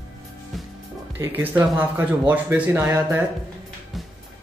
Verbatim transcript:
ठीक, इस तरफ आपका जो वॉश बेसिन आ जाता है,